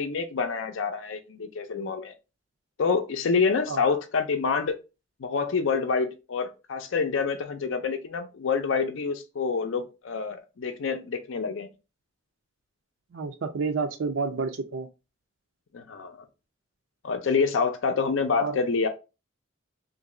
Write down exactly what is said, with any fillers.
Remake बनाया जा रहा है हिंदी के फ़िल्मों में। तो इसलिए ना हाँ। साउथ का डिमांड बहुत ही वर्ल्ड वाइड और खासकर इंडिया में तो हर जगह पे, लेकिन अब वर्ल्ड वाइड भी उसको लोग अ, देखने देखने लगे हैं। हाँ, उसका क्रेज आजकल बहुत बढ़ चुका है। हाँ, और चलिए साउथ का तो हमने बात और कर लिया।